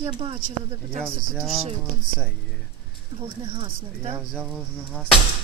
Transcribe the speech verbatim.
Я бачила, де питався потушити. Оцей. Вогнегасник, так? Я взяв вогнегасник.